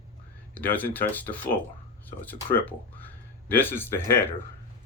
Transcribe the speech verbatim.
It doesn't touch the floor, so it's a cripple. This is the header